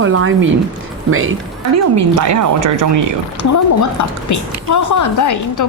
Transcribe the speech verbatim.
拉麵味，呢個麵底係我最中意嘅。我覺得冇乜特別，我可能都係 Indo